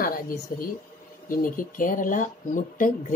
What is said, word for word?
ஆரோக்கியஸ்வரி இன்னைக்கு கேரளா முட்டை